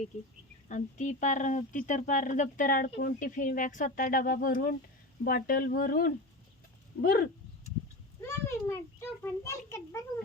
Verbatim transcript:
आणि ती पार ती तर पार दप्तर अडकून टिफिन बॅग स्वतः डबा भरून बॉटल भरून बुर